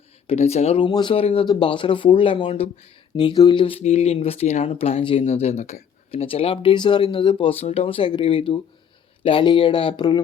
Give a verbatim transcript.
പിന്നെ ചില റൂമേഴ്സ് പറയുന്നത് ബാഴ്സയുടെ ഫുൾ എമൗണ്ടും നീക്കോ വില്യംസ് ഡീലിൽ ഇൻവെസ്റ്റ് ചെയ്യാനാണ് പ്ലാൻ ചെയ്യുന്നത് എന്നൊക്കെ. പിന്നെ ചില അപ്ഡേറ്റ്സ് പറയുന്നത് പേഴ്സണൽ ടേംസ് അഗ്രി ചെയ്തു. ലാ ലിഗയുടെ ഏപ്രിലും